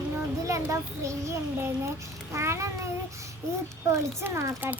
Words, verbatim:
ഇതിലെന്തോ free ഉണ്ടെന്ന് ഞാനൊന്ന് ഇത് പൊളിച്ച് നോക്കട്ടെ.